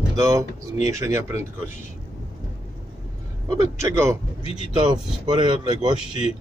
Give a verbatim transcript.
do zmniejszenia prędkości. Wobec czego widzi to w sporej odległości